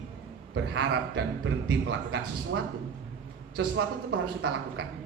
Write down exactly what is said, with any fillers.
berharap dan berhenti melakukan sesuatu, sesuatu itu harus kita lakukan.